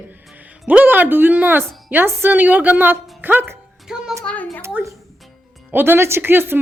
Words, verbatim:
Buralarda uyunmaz. Yastığını, yorganını al. Kalk. Tamam anne. Oy. Odana çıkıyorsun.